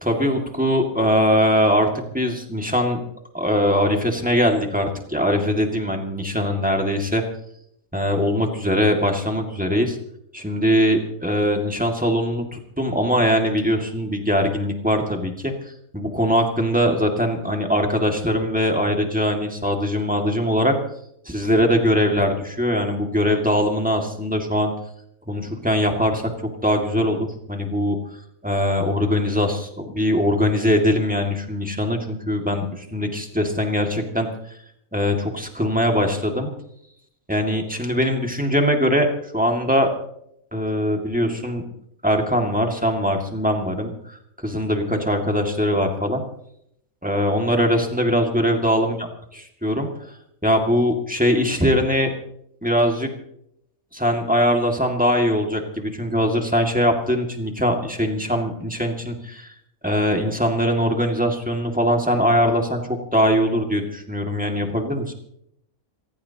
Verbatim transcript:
Tabii Utku, eee, artık biz nişan eee, arifesine geldik artık ya. Arife dediğim hani nişanın neredeyse eee, olmak üzere, başlamak üzereyiz. Şimdi eee, nişan salonunu tuttum ama yani biliyorsun bir gerginlik var tabii ki. Bu konu hakkında zaten hani arkadaşlarım ve ayrıca hani sadıcım madıcım olarak sizlere de görevler düşüyor. Yani bu görev dağılımını aslında şu an konuşurken yaparsak çok daha güzel olur. Hani bu ee, organizas bir organize edelim yani şu nişanı, çünkü ben üstümdeki stresten gerçekten e, çok sıkılmaya başladım. Yani şimdi benim düşünceme göre şu anda e, biliyorsun Erkan var, sen varsın, ben varım. Kızın da birkaç arkadaşları var falan. Ee, onlar arasında biraz görev dağılımı yapmak istiyorum. Ya bu şey işlerini birazcık sen ayarlasan daha iyi olacak gibi. Çünkü hazır sen şey yaptığın için nikah şey nişan nişan için e, insanların organizasyonunu falan sen ayarlasan çok daha iyi olur diye düşünüyorum. Yani yapabilir misin?